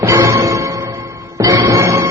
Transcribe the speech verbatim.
(no speech)